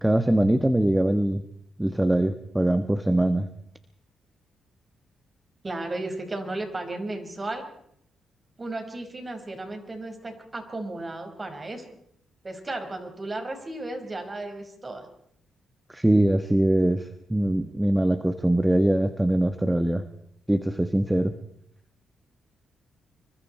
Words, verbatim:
Cada semanita me llegaba el, el salario, pagaban por semana. Claro, y es que que a uno le paguen mensual, uno aquí financieramente no está acomodado para eso. Pues claro, cuando tú la recibes ya la debes toda. Sí, así es. Mi, mi mala costumbre allá estando en Australia. Si te soy sincero.